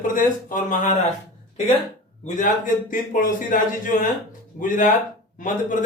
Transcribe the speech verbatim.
प्रदेश और महाराष्ट्र। ठीक है, गुजरात के तीन पड़ोसी राज्य जो हैं गुजरात, मध्य प्रदेश